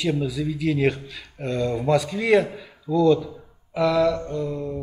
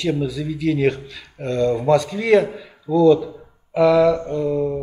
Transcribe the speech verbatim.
в заведениях в Москве. Вот. А